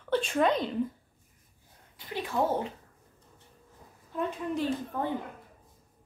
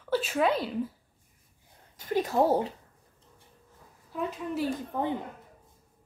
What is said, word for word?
A train? It's pretty cold. How do I turn the volume up?